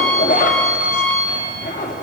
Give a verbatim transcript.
(no speech)